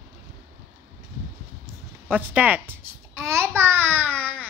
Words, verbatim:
What's that? Apple.